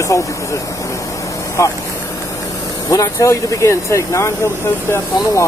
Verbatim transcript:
Hold your position. All right. When I tell you to begin, take nine heel-to-toe steps on the line.